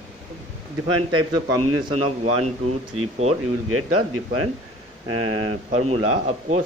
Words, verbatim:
different types of combination of one, two, three, four, you will get the different uh, formula. Of course,